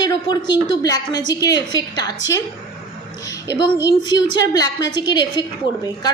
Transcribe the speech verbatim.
এর ওপর কিন্তু ব্ল্যাক ম্যাজিকের এফেক্ট আছে এবং ইন ফিউচার ব্ল্যাক ম্যাজিকের এফেক্ট পড়বে।